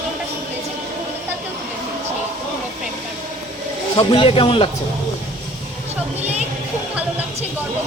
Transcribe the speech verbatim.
সব মিলিয়ে কেমন লাগছে? সব মিলিয়ে খুব ভালো লাগছে, গর্ব